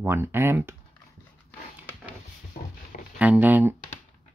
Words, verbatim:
one amp, and then